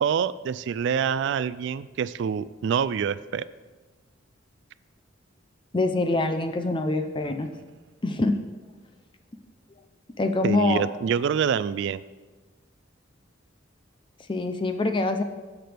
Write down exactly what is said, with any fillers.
o decirle a alguien que su novio es feo. Decirle a alguien que su novio es feo, ¿no? Es Sí, yo, como, yo creo que también. sí, sí, porque, o sea,